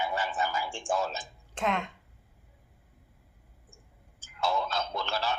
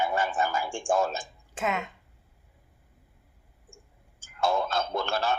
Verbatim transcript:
นั่งสามัญที่โตเลยค่ะเอาเอาบุญก็เนาะ